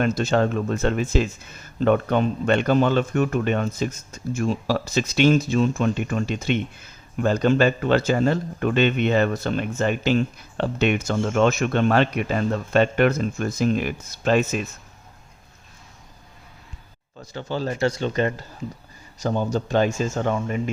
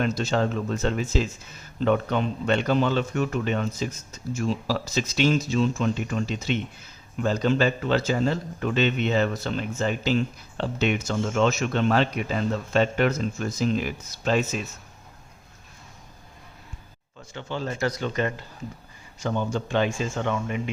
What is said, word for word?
and tushar global services dot com. Welcome all of you today on sixth June, uh, sixteenth June twenty twenty-three. Welcome back to our channel. Today we have some exciting updates on the raw sugar market and the factors influencing its prices. First of all, let us look at some of the prices around India.